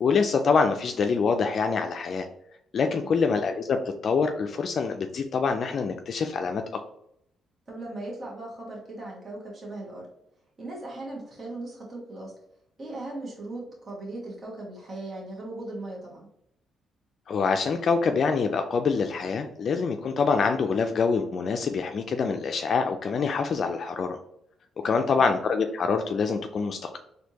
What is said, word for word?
ولسه طبعًا ما فيش دليل واضح يعني على حياة، لكن كل ما الأجهزة بتتطور الفرصة إن بتزيد طبعًا إن إحنا نكتشف علامات أكتر. طب لما يطلع بقى خبر كده عن كوكب شبه الأرض، الناس أحيانا بتتخيله نسخة طبق الأصل. ايه أهم شروط قابلية الكوكب للحياة يعني غير وجود المية طبعا؟ هو عشان كوكب يعني يبقى قابل للحياة لازم يكون طبعًا عنده غلاف جوي مناسب يحميه كده من الإشعاع وكمان يحافظ على الحرارة، وكمان طبعًا درجة حرارته لازم تكون مستقرة.